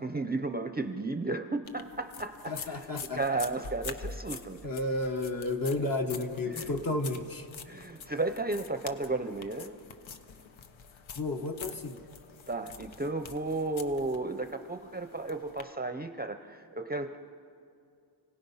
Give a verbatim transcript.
um livro maior que Bíblia. Cara, os caras se assustam. É verdade, né, cara? Totalmente. Você vai estar aí na tua casa agora de manhã? Vou, vou estar sim. Tá, então eu vou. Daqui a pouco eu, quero, eu vou passar aí, cara. Eu quero